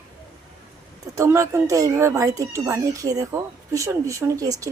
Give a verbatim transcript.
তো তোমরা কিন্তু এইভাবে বাড়িতে একটু বানিয়ে খেয়ে দেখো, ভীষণ ভীষণই টেস্টি।